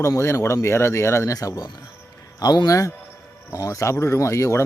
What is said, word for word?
சாப்பிடும் போது எனக்கு உடம்பு ஏறாது ஏறாதுன்னே சாப்பிடுவாங்க. அவங்க சாப்பிட்டுட்டு இருக்கோம், ஐயோ உடம்பு